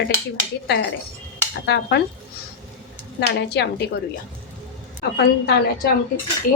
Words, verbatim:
बटाट्याची भाजी तयार आहे। आता आपण दाण्याची आमटी करूया। आपण दाण्याच्या आमटीसाठी